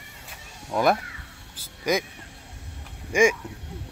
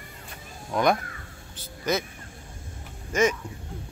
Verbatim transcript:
Hola. Eh. Eh.